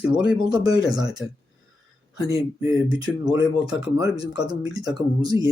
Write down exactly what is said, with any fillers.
Voleybolda böyle zaten. Hani bütün voleybol takımları bizim kadın milli takımımızı